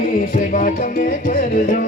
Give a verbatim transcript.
સેવા તમે કરજો